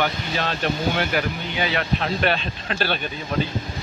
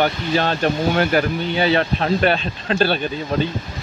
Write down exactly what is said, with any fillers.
बाकी यहाँ जम्मू में गर्मी है या ठंड है, ठंड लग रही है बड़ी।